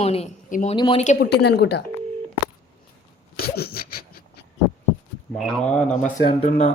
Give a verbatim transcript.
మోని ఈ మోని మోనికే పుట్టింది అనుకుంటా. మామా నమస్తే అంటున్నా.